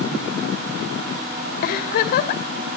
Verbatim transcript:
(no speech)